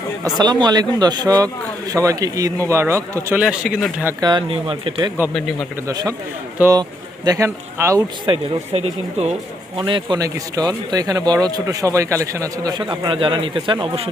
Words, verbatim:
আসসালামু আলাইকুম দর্শক, সবাইকে ঈদ মুবারক। তো চলে আসছি কিন্তু ঢাকা নিউ মার্কেটে, গভর্নমেন্ট নিউ মার্কেটে দর্শক। তো দেখেন আউটসাইডে, রোড সাইডে কিন্তু অনেক অনেক স্টল। তো এখানে বড় ছোট সবাই কালেকশন আছে দর্শক। আপনারা যারা নিতে চান অবশ্যই